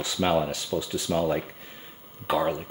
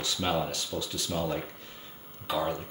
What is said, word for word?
smell, and it's supposed to smell like garlic